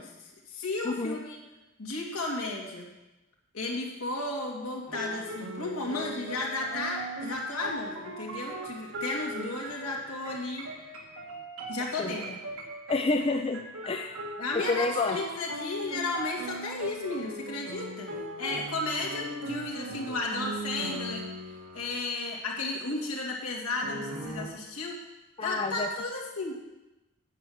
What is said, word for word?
Se o uhum. filme de comédia ele for voltado assim pro romance, já, já, tá, já tô amando, entendeu? Tendo os dois, eu já tô ali, já tô dentro. A minha Netflix aqui, geralmente, só tem isso, menino, você acredita? É comédia, filmes assim do Adam Sandler, é, aquele Um Tira da Pesada, não sei se você já assistiu. Tá, ah, tá já tudo assim.